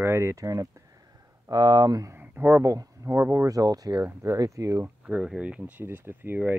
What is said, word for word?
variety of turnip. Um, horrible, horrible result here. Very few grew here. You can see just a few right